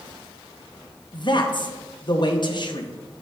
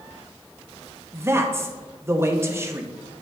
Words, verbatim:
That's the way to shrink.